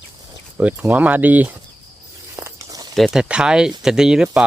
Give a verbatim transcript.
เปิดหัวมาดีแต่ท้ายจะดีหรือเปล่า